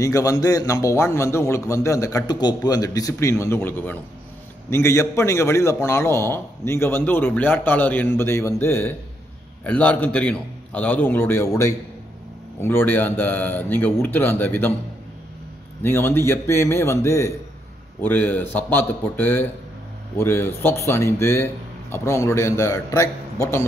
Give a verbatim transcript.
நீங்கள் வந்து number one வந்து உங்களுக்கு வந்து அந்த கட்டுக்கோப்பு, அந்த டிசிப்ளின் வந்து உங்களுக்கு வேணும். நீங்கள் எப்போ நீங்கள் வெளியில் போனாலும் நீங்கள் வந்து ஒரு விளையாட்டாளர் என்பதை வந்து எல்லாருக்கும் தெரியணும். அதாவது உங்களுடைய உடை, உங்களுடைய அந்த நீங்கள் உடுத்துகிற அந்த விதம், நீங்கள் வந்து எப்பயுமே வந்து ஒரு சப்பாத்து போட்டு ஒரு சாக்ஸ் அணிந்து, அப்புறம் உங்களுடைய அந்த ட்ராக் பாட்டம்